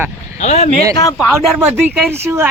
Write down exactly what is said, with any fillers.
હવે makeup powder બધું કરીશું.